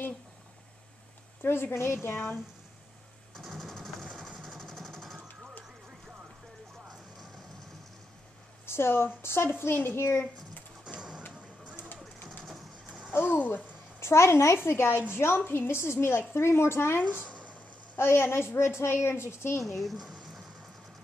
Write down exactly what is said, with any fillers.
Throws a grenade down. So, decide to flee into here. Oh, try to knife the guy. Jump. He misses me like three more times. Oh yeah, nice red Tiger M sixteen, dude.